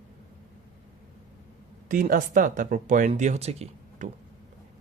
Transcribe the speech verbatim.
তিন আস্তা তারপর পয়েন্ট দিয়ে হচ্ছে কি টু।